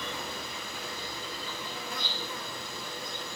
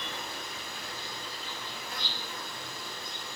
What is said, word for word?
(no speech)